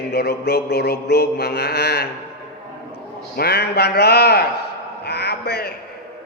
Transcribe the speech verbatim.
Dorog-dog, dorog-dog, mangaan. Mang bandros, abe.